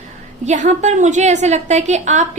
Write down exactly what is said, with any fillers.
यहाँ पर मुझे ऐसे लगता है कि आप